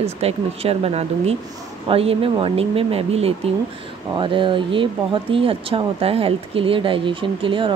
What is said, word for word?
इसका एक मिक्सचर बना दूँगी और ये मैं मॉर्निंग में मैं भी लेती हूँ और ये बहुत ही अच्छा होता है हेल्थ के लिए, डाइजेशन के लिए और